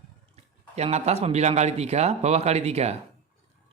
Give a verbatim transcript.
Yang atas membilang kali tiga, bawah kali tiga.